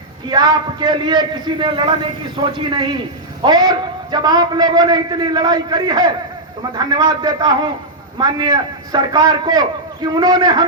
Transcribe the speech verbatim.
कि आपके लिए किसी ने लड़ने की सोची नहीं, और जब आप लोगों ने इतनी लड़ाई करी है तो मैं धन्यवाद देता हूं माननीय सरकार को कि उन्होंने हम